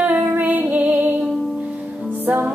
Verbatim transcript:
ringing. Some